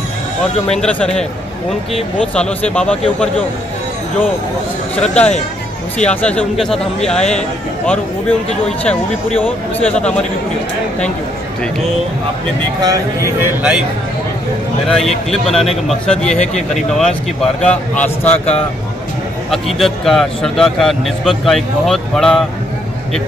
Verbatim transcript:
और जो महेंद्र सर है उनकी बहुत सालों से बाबा के ऊपर जो जो श्रद्धा है उसी आशा से उनके साथ हम भी आए हैं और वो भी उनकी जो इच्छा है वो भी पूरी हो, उसके साथ हमारी भी पूरी हो। Thank you. ठीक है, तो आपने देखा ये है लाइव। मेरा ये क्लिप बनाने का मकसद ये है कि गरीब नवाज की बारगाह आस्था का, अकीदत का, श्रद्धा का, निस्बत का एक बहुत बड़ा